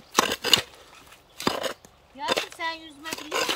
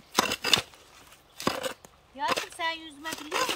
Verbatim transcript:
Yasin sen yüzme biliyor musun?